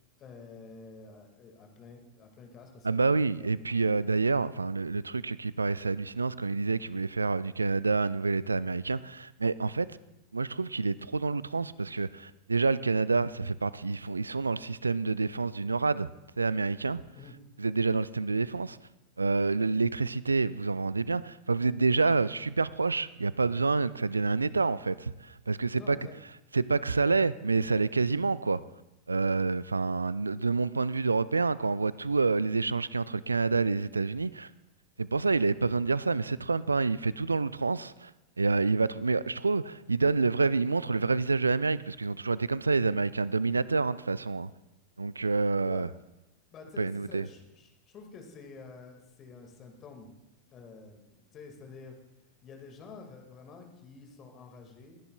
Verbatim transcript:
Euh, à, à plein, à plein casse parce Ah bah que oui, et puis euh, d'ailleurs, enfin le, le truc qui paraissait hallucinant, c'est quand il disait qu'il voulait faire euh, du Canada un nouvel État américain. Mais en fait, moi je trouve qu'il est trop dans l'outrance parce que déjà le Canada, ça fait partie, ils font- ils sont dans le système de défense du NORAD, c'est américain. Mhm. Vous êtes déjà dans le système de défense. Euh, l'électricité, vous en rendez bien. Enfin, vous êtes déjà euh, super proche. Il n'y a pas besoin que ça devienne un État en fait, parce que c'est Non, pas que exact. c'est pas que ça l'est, mais ça l'est quasiment quoi. Euh, Enfin, de, de mon point de vue d'Européen, quand on voit tous euh, les échanges qu'il y a entre le Canada et les États-Unis, c'est pour ça il n'avait pas besoin de dire ça, mais c'est Trump, hein, il fait tout dans l'outrance. Et euh, il va trou- mais je trouve, il donne le vrai, il montre le vrai visage de l'Amérique, parce qu'ils ont toujours été comme ça, les Américains, dominateurs, hein, de toute façon, hein. Donc, Ouais. euh, Bah, tu sais, ouais, c'est ça. Je, je- je trouve que c'est euh, c'est un symptôme. Euh, tu sais, c'est-à-dire, il y a des gens euh, vraiment qui sont enragés